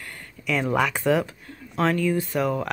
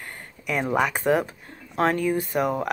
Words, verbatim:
and locks up on you. So